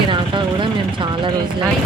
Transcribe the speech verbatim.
రాక కూడా మేము చాలా రోజులు